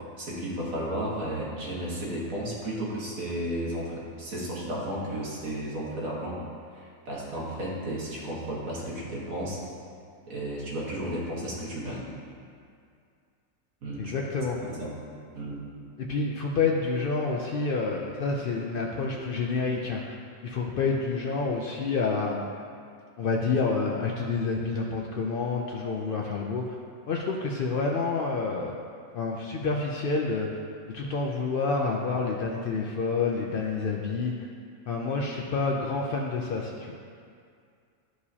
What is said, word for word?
C'est qu'il va falloir, heu, gérer ses dépenses plutôt que ses entrées. Ses sources d'argent que ses entrées d'argent. Parce qu'en fait, heu, si tu contrôles pas ce que tu dépenses, heu, tu vas toujours dépenser ce que tu gagnes. Mmh. Ça Exactement. peut être ça. Mmh. Et puis, il faut pas être du genre aussi, euh, ça c'est une approche plus générique, hein. Il faut pas être du genre aussi à, on va dire, euh, acheter des habits n'importe comment, toujours vouloir faire le beau. Moi, je trouve que c'est vraiment euh, enfin, superficiel de, de tout le temps vouloir avoir les derniers téléphones, les derniers habits. Enfin, moi, je suis pas grand fan de ça, si tu veux.